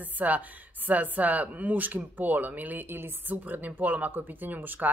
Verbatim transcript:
sa, sa, sa muškim polom ili, ili suprotnim polom ako je u pitanju muškarac.